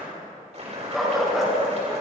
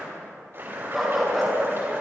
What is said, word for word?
(no speech)